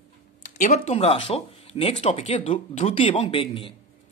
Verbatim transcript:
এবার তোমরা আসো নেক্সট টপিকে দ্রুতি এবং বেগ নিয়ে।